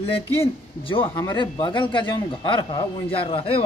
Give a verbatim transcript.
लेकिन जो हमारे बगल का जो घर है वो रहे